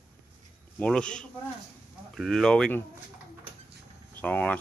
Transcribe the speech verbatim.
mulus, glowing, songolas.